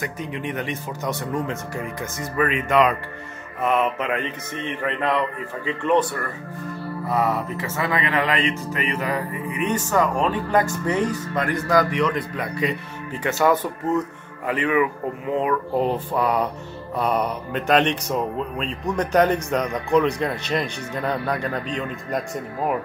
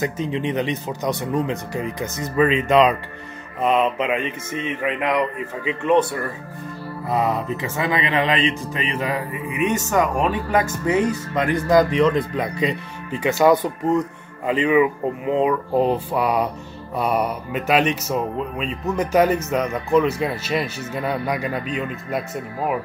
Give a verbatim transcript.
I think you need at least four thousand lumens, okay, because it's very dark. Uh, but uh, you can see right now, if I get closer, uh, because I'm not gonna allow you to tell you that it is uh, onyx black base, but it's not the onyx black, okay? Because I also put a little or more of uh, uh, metallic. So when you put metallics, the, the color is gonna change. It's gonna not gonna be onyx blacks anymore.